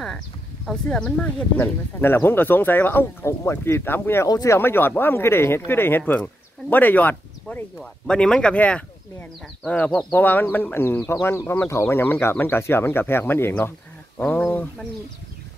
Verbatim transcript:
เอาเสื้อมันมาเฮ็ดได้นั่นแหละผมก็สงสัยว่าเอ้าเอาเมื่อกี้ถามผู้ใหญ่เอาเสื้อมาหยอดว่ามันคือได้เห็ดคือได้เห็ดเพิ่งบ่ได้หยอดบ่ได้หยอดบัดนี้มันกับแพร่แม่นค่ะเออเพราะเพราะว่ามันมันเพราะมันเพราะมันเถามันอย่างมันกับมันกับเสื้อมันกับแพร่มันเองเนาะอ๋อมัน